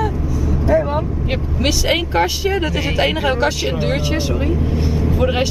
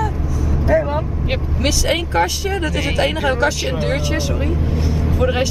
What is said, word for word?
Hé hey man, je mist één kastje. Dat is het enige kastje, een deurtje, sorry. Voor de rest